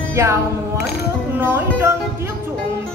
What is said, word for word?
vào mùa nước nổi trân chiếc xuồng